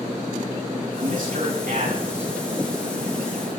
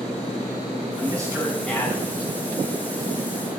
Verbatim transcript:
Mister Adams.